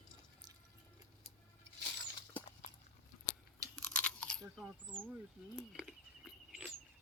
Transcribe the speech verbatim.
సంవత్సరం